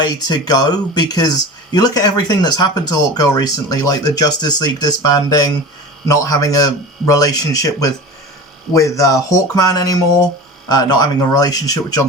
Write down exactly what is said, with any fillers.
way to go, because you look at everything that's happened to Hawkgirl recently, like the Justice League disbanding, not having a relationship with with uh, Hawkman anymore, uh, not having a relationship with John